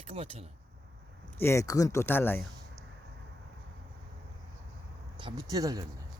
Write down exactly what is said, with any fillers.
조그맣잖아. 예, 그건 또 달라요. 다 밑에 달렸네.